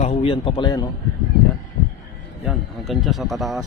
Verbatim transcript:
Kahuyan pa pala yan, no? Yan. Yan, hanggang dyan sa kataas.